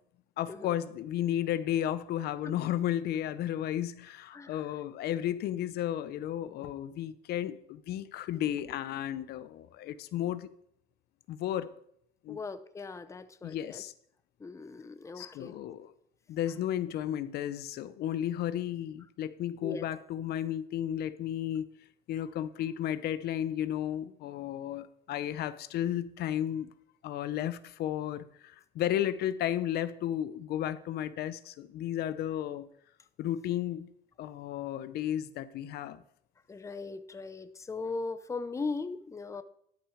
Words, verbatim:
Of course, we need a day off to have a normal day. Otherwise, uh, everything is a, you know, a weekend weekday, and uh, it's more work. Work, yeah, that's what, yes. Yes. Mm, okay. So there's no enjoyment. There's only hurry. Let me go Yes. back to my meeting. Let me, you know, complete my deadline. You know, or I have still time uh, left for very little time left to go back to my desk. So these are the routine uh, days that we have. Right, right. So for me, uh,